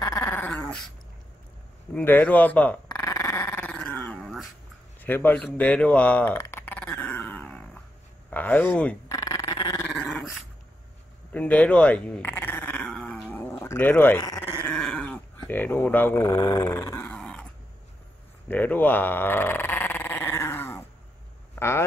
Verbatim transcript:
좀 내려와봐. 제발 좀 내려와. 아유, 좀 내려와. 내려와. 내려오라고. 내려와. 아.